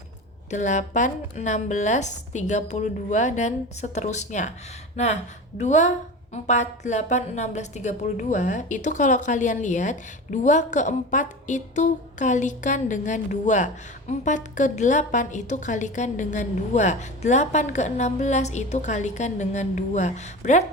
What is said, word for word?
delapan, enam belas, tiga puluh dua, dan seterusnya. Nah, dua, empat, delapan, enam belas, tiga puluh dua itu kalau kalian lihat dua ke empat itu kalikan dengan dua, empat ke delapan itu kalikan dengan dua, delapan ke enam belas itu kalikan dengan dua. Berarti